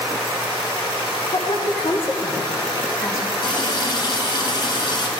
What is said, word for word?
What would become of them?